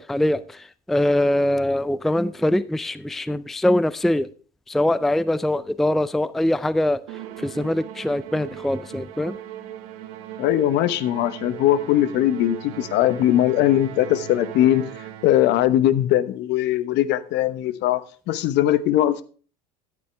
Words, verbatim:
حاليا. آه وكمان فريق مش مش مش سوي نفسيا، سواء لعيبه سواء اداره سواء اي حاجه في الزمالك، مش عاجباني خالص يعني، فاهم؟ ايوه ماشي، ما هو عشان هو كل فريق بينتكس عادي، ما الاهلي انتكس سنتين آه، عادي جدا و- ورجع تاني ف بس الزمالك اللي هو